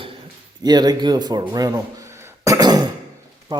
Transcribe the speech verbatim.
Yeah, they good for a rental.